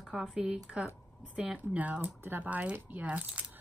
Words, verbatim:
Coffee cup stand. No. Did I buy it? Yes.